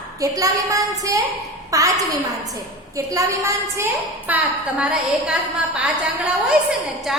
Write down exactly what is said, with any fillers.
કેટલા વિમાન છે? પાંચ વિમાન છે. કેટલા વિમાન છે? પાંચ. તમારા એક હાથમાં પાંચ આંગળા હોય છે ને, ચાર